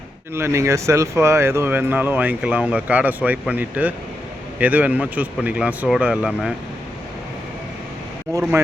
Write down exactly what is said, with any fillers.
இல்லை நீங்கள் செல்ஃபாக எதுவும் வேணுனாலும் வாங்கிக்கலாம். உங்கள் கார்டை ஸ்வைப் பண்ணிவிட்டு எது வேணுமோ சூஸ் பண்ணிக்கலாம். சோடா எல்லாமே. மூர்மை